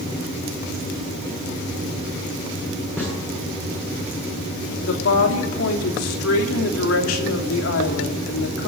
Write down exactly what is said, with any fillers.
The body pointed straight in the direction of the island, and the